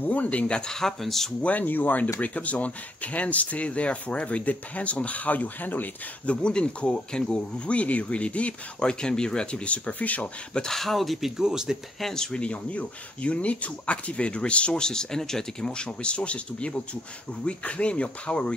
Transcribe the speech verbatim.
wounding that happens when you are in the breakup zone can stay there forever. It depends on how you handle it. The wounding can go really, really deep, or it can be relatively superficial. But how deep it goes depends really on you. You need to activate resources, energetic, emotional resources, to be able to reclaim your power,